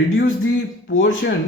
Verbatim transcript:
reduce the portion